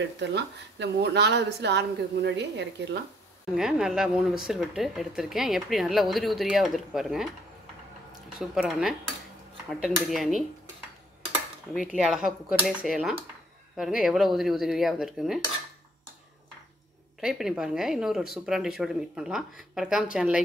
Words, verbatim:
எடுத்துடலாம். இல்லை மூ நாலாவது விசில் ஆரம்பிக்கிறதுக்கு முன்னாடியே இறக்கிடலாம். நல்லா மூணு விசில் விட்டு எடுத்திருக்கேன். எப்படி நல்லா உதிரி உதிரியாக வந்திருக்கு பாருங்கள். சூப்பரான மட்டன் பிரியாணி வீட்டிலே அழகாக குக்கர்லேயே செய்யலாம். பாருங்கள் எவ்வளோ உதிரி உதிரியாக வந்திருக்குன்னு. ட்ரை பண்ணி பாருங்கள். இன்னொரு ஒரு சூப்பரான டிஷ்ஷோடு மீட் பண்ணலாம். மறக்காமல் சேனல் லைக்